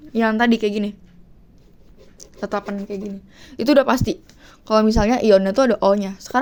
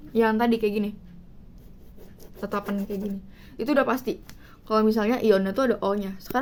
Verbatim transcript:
yang tadi kayak gini, tatapan kayak gini, itu udah pasti kalau misalnya ionnya tuh ada O-nya. Sekarang